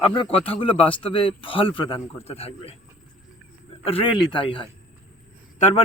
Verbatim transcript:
আপনার কথাগুলো বাস্তবে ফল প্রদান করতে থাকবে, রিয়েলি তাই হয়। তার মানে